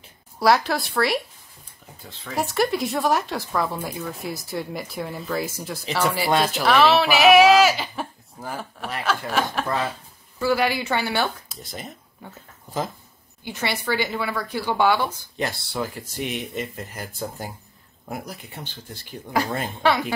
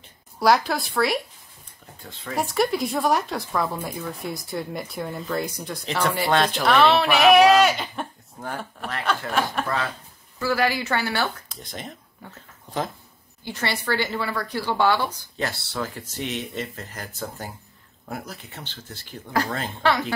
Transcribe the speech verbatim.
Lactose free? Lactose free. That's good because you have a lactose problem that you refuse to admit to and embrace and just it's own it. Just own problem. it. It's not lactose. Pro Little Daddy, you trying the milk? Yes, I am. Okay. Hold on. You transferred it into one of our cute little bottles? Yes, so I could see if it had something on it. Look, it comes with this cute little ring. Oh,